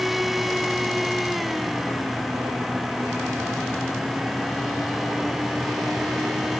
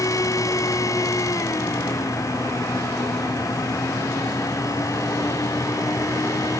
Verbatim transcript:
(no speech)